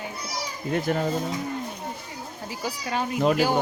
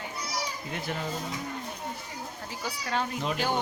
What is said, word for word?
ಇದೇ ಚೆನ್ನಾಗದಲ್ಲ ಅದಕ್ಕೋಸ್ಕರ ಅವನು